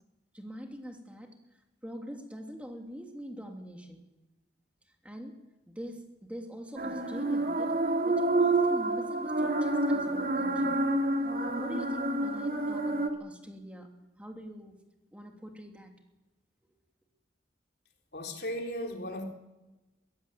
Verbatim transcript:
reminding us that progress doesn't always mean domination. And this there's also Australia, right, which often misunderstood just as one country. What do you think when I talk about Australia? How do you want to portray that? Australia is one of